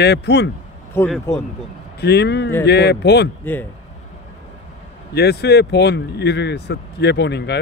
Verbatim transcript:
예분 본, 본. 김예본. 예. 예수의 본 이를 예본인가요?